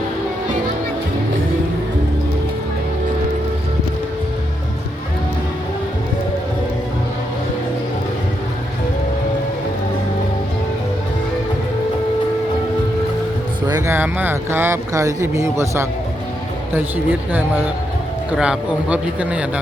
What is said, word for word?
สวยงามมากครับใครที่มีอุปสรรคในชีวิตให้มากราบองค์พระพิฆเนศ